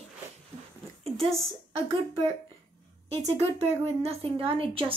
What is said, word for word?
Does a good burger? It's a good burger with nothing on it, just